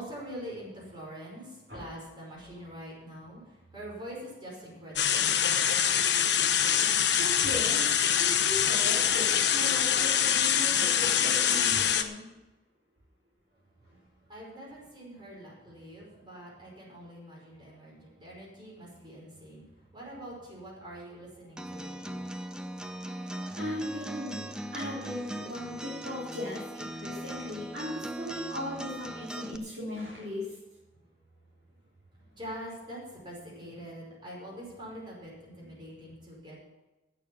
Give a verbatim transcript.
Also really into Florence, plus the machine right now. Her voice is just incredible. I've never seen her live, but I can only imagine the energy. The energy must be insane. What about you? What are you listening to? I've been hip hop jazz recently. I'm listening all the amazing instrumentalists. Jazz, that's sophisticated. I've always found it a bit intimidating to get